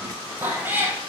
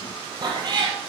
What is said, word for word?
(no speech)